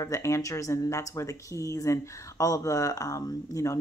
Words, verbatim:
the anchors, and that's where the keys and all of the, um, you know,